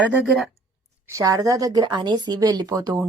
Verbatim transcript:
దగ్గర శారద దగ్గర అనేసి వెళ్ళిపోతూ